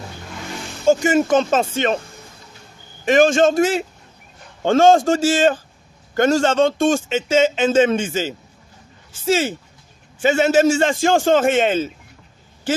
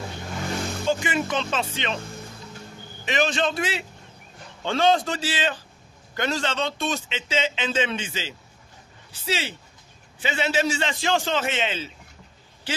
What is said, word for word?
aucune compassion. Et aujourd'hui, on ose nous dire que nous avons tous été indemnisés. Si ces indemnisations sont réelles,